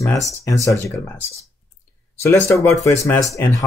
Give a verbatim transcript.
masks and surgical masks. So let's talk about face masks and how